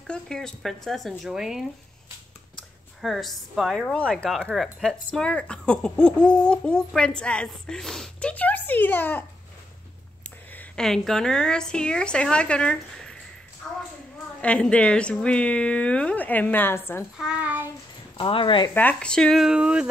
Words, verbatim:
Cook, here's Princess enjoying her spiral. I got her at PetSmart. Oh, Princess. Did you see that? And Gunner is here. Say hi, Gunner. And there's Woo and Madison. Hi. All right, back to the